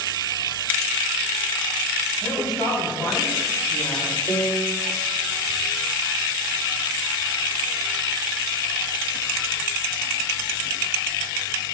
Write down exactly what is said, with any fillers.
Hey, what you got with one? Yeah.